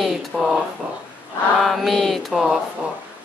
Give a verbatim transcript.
阿弥陀佛，阿弥陀佛。